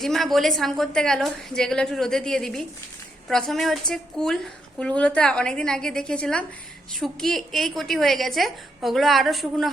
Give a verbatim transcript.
জেঠিমা বলে স্নান করতে গেল যেগুলো একটু রোদে দিয়ে দিবি। প্রথমে হচ্ছে কুল, কুলগুলো তো অনেকদিন আগে দেখিয়েছিলাম, শুকিয়ে এই কোটি হয়ে গেছে, ওগুলো আরো শুকনো